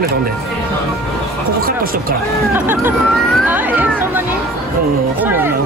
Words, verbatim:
飛んでここカットしとくからあえそんなにうん